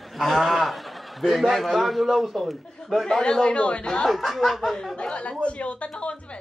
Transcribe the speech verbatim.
À, về ngay bao nhiêu lâu rồi? Đợi bao nhiêu lâu rồi? Chưa về. Đấy gọi là chiều tân hôn chứ phải